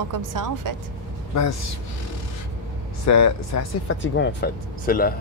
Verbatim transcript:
Comme ça, en fait. Bah, c'est assez fatigant, en fait. C'est la,